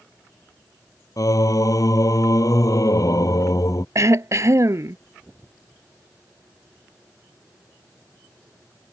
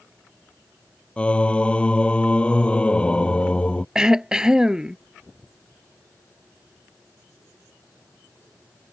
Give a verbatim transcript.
(no speech)